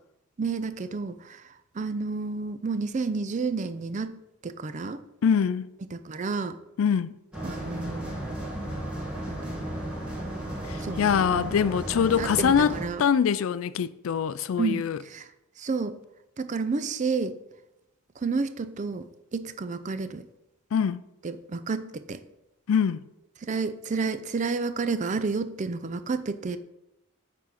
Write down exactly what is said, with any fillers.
ね、だけど、あのもうにせんにじゅうねんになってからうん、見たから、うん。いそうそう、やー、でもちょうど重パーって見たなったから、んでしょうね、きっと。そういうん、う。そう、だからもしこの人といつか別れるっうん、て分かってて、うん。辛い辛い辛い別れがあるよっていうのが分かってて